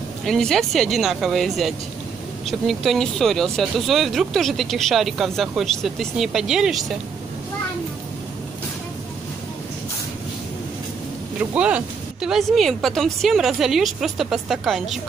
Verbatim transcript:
Нельзя все одинаковые взять, чтобы никто не ссорился. А то Зое вдруг тоже таких шариков захочется. Ты с ней поделишься? Другое? Ты возьми, потом всем разольешь просто по стаканчику.